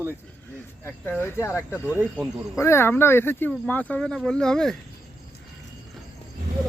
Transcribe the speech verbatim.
বলেছি একটা হয়েছে আর একটা ধরেই ফোন করবো। আমরা এসেছি, মাছ হবে না বললে হবে?